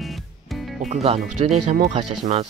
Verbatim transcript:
奥側の普通電車も発車します。